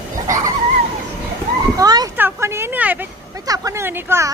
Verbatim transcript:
โอ๊ยจับคนนี้เหนื่อยไปไปจับคนอื่นดีกว่า